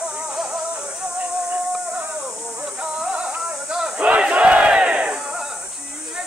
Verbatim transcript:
(no speech)